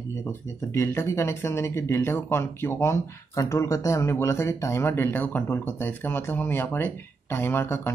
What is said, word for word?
ठीक है। तो डेल्टा की कनेक्शन देने के डेल्टा को कौन कौन कंट्रोल करता है, हमने बोला था कि टाइमर डेल्टा को कंट्रोल करता है। इसका मतलब हम यहाँ पर एक टाइमर का